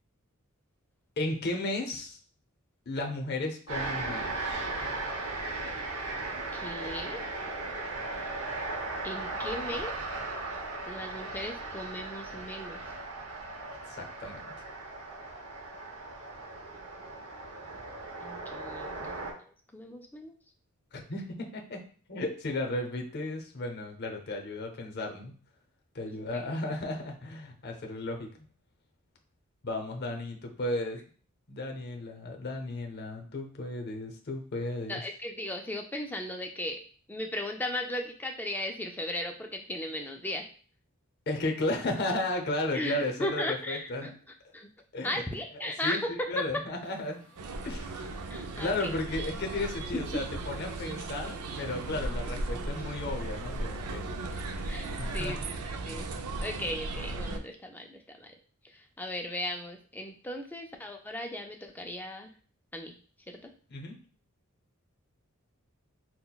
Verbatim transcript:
¿En qué mes las mujeres comen húmedos? ¿Qué? ¿En qué mes las mujeres comemos menos? Exactamente. ¿En qué mes las mujeres comemos menos? Si la repites, bueno, claro, te ayuda a pensar, ¿no? Te ayuda a, a hacer lógica. Vamos, Dani, tú puedes. Daniela, Daniela, tú puedes, tú No, es puedes. que digo, sigo pensando de que mi pregunta más lógica sería decir febrero porque tiene menos días. Es que claro, claro, claro, esa es la respuesta. ¿Ah, sí? Sí, sí, claro. Ah, Claro, ok. porque es que tiene sentido, o sea, te pone a pensar, pero claro, la respuesta es muy obvia, ¿no? Como Sí, sí, sí, sí. Ok, ok, bueno, no está mal, no está mal. A ver, veamos. Entonces, ahora ya me tocaría a mí, ¿cierto? que... Ujú.